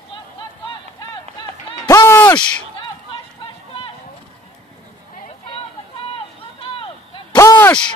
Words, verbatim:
Push! Push!